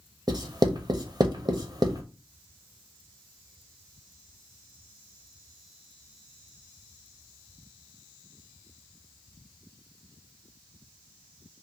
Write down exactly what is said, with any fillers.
(no speech)